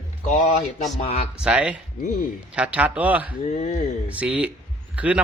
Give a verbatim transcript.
กอเห็ดน้ำหมากใสนี่ชัดๆตัวนี่สีคือ